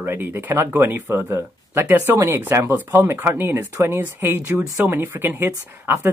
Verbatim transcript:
already. They cannot go any further. Like, there's so many examples. Paul McCartney in his twenties, Hey Jude, so many freaking hits. After